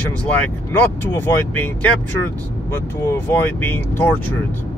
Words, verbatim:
like not to avoid being captured, but to avoid being tortured.